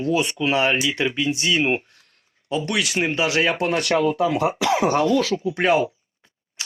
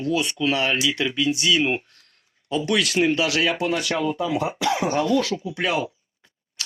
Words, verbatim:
воску на літр бензину. Обичним, даже я поначалу там галошу купляв.